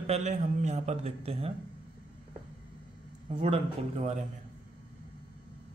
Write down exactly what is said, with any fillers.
पहले हम यहाँ पर देखते हैं वुडन पुल के बारे में।